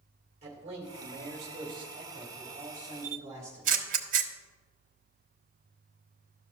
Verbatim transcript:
At length the mayor's ghost echoed through all Sunday Glaston.